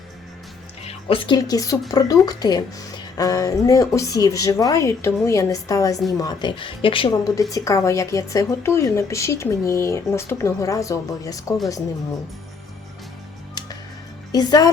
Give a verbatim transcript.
Оскільки субпродукти не усі вживають, тому я не стала знімати. Якщо вам буде цікаво, як я це готую, напишіть мені, наступного разу обов'язково зніму. І зараз